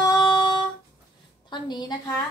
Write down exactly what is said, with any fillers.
ท่อนนี้นะคะ